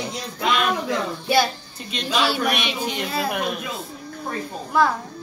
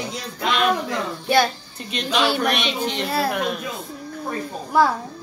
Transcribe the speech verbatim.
against all of them. Yeah. To get no grandkids of hers. Mom.